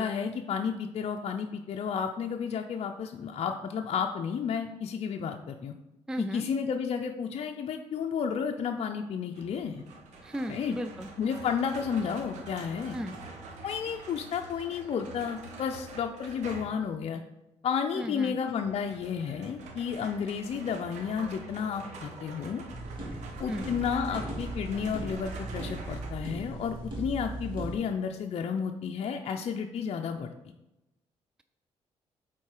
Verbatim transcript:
है कि पानी पीते रहो, पानी पीते रहो, आपने कभी जाके वापस आप मतलब आप नहीं, मैं किसी की भी बात कर रही हूँ, हुँ, कि हुँ। किसी ने कभी जाके पूछा है कि भाई क्यों बोल रहे हो इतना पानी पीने के लिए? हुँ, राइट? बिल्कुल। मुझे फंडा तो समझाओ क्या है? हुँ, कोई नहीं पूछता, कोई नहीं बोलता, बस डॉक्टर जी भगवान हो गया। पानी हुँ, पीने हुँ, का फंडा ये है कि अंग्रेज़ी दवाइयाँ जितना आप खाते हो, हुँ, उतना आपकी किडनी और लिवर पे प्रेशर पड़ता है और उतनी आपकी बॉडी अंदर से गर्म होती है, एसिडिटी ज़्यादा बढ़ती है।